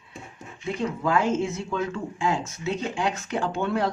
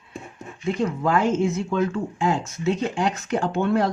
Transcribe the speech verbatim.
देखिए y is equal to x, देखिए x के अपॉन में